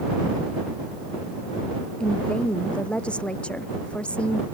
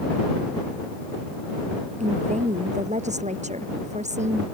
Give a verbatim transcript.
In vain the legislature, foreseeing